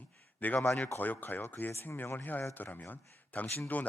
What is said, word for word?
내가 만일 거역하여 그의 생명을 해하였더라면 당신도